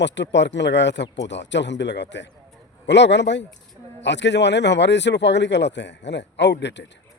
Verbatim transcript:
Master park में लगाया था पौधा, चल हम भी लगाते हैं। बोला होगा ना भाई, आज के ज़माने में हमारे जैसे लोग पागल ही कहलाते हैं, है ना, आउटडेटेड।